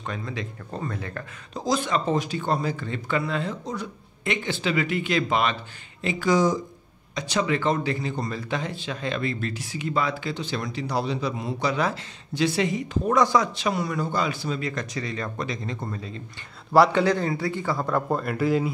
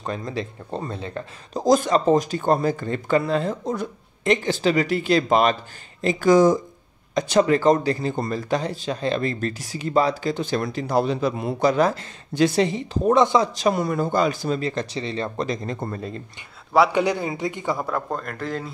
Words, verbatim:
Coin में देखने को मिलेगा। तो उस अपॉर्चुनिटी को हमें ग्रैब करना है और एक स्टेबिलिटी के बाद एक अच्छा ब्रेकआउट देखने को मिलता है। चाहे अभी बीटीसी की बात करें तो सत्रह हज़ार पर मूव कर रहा है, जैसे ही थोड़ा सा अच्छा मूवमेंट होगा अल्स में भी एक अच्छी रैली आपको देखने को मिलेगी। बात कर लेते हैं एंट्री की, कहाँ पर आपको एंट्री लेनी है।